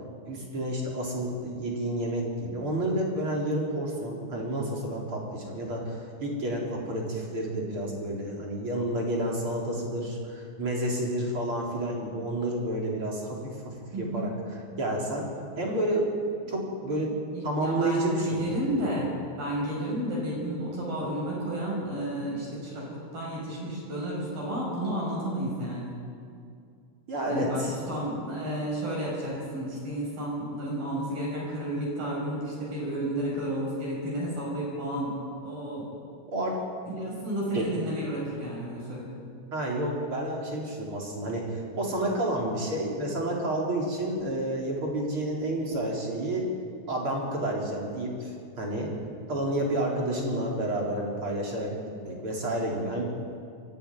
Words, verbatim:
Üstüne işte asıl yediğin yemek gibi. Onları da hep böyle hani yarım porsiyon hani nasıl olsa ben tatlayacağım ya da ilk gelen aperatifleri de biraz böyle hani yanında gelen salatasıdır, mezesidir falan filan gibi onları böyle biraz hafif hafif Hı hı. yaparak gelsen hem böyle çok böyle İ ya, tamamlayıcı bir ben şey. gelirim de ben gelirim de benim o tabağı önüme koyan, eee, işte çıraklıktan yetişmiş döner ustama bunu anlatamayız yani. Ya Hani bak evet. ustam, eee, şöyle yapacaksın işte insanların alması gereken kalori miktarının işte bir öğünde ne kadar olması gerektiğini hesaplayıp falan o O art- aslında seni bir dinlemeyi bırakır yani öyle söyleyeyim. Ha yok ben şey düşünüyorum aslında hani o sana kalan bir şey ve sana kaldığı için e, yapabileceğinin en güzel şeyi Aa, ben bu kadar yiyeceğim deyip hani kalanı ya bir arkadaşınla beraber hani paylaşarak gitmek vesaire gibi. Hani